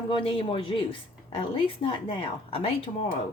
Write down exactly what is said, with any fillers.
I'm going to need any more juice. At least not now. I may tomorrow.